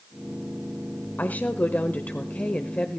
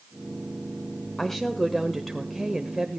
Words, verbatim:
I shall go down to Torquay in February.